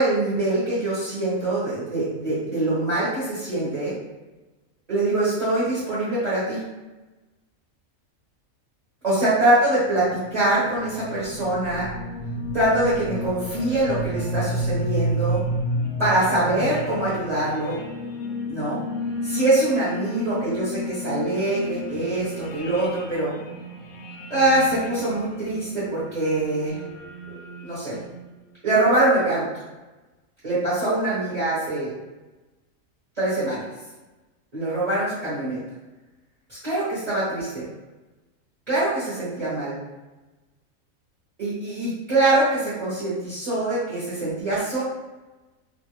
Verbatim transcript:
El nivel que yo siento de de de de lo mal que se siente, le digo: "Estoy disponible para ti". O sea, trato de platicar con esa persona, trato de que me confíe lo que le está sucediendo, para saber cómo ayudarlo, ¿no? Si es un amigo que yo sé que es alegre, que esto, que lo otro, pero, ah, se puso muy triste porque, no sé, le robaron el auto. Le pasó a una amiga hace tres semanas. Le robaron su camioneta. Pues claro que estaba triste. Claro que se sentía mal. Y y y claro que se concientizó de que se sentía sola.